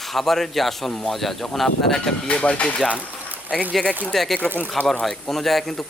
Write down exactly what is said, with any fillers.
খাবারের যে আসল মজা, যখন আপনারা একটা বিয়ে বাড়িতে যান, এক এক জায়গায় কিন্তু এক এক রকম খাবার হয়, কোনো জায়গায় কিন্তু